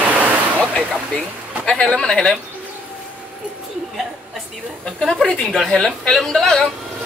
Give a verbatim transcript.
Oh, kayak kambing. Eh, helm mana helm? Tinggal, pasti lah. Kenapa ditinggal helm? Helm udah larang.